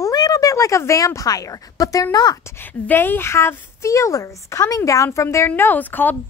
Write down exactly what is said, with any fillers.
little bit like a vampire, but they're not. They have feelers coming down from their nose called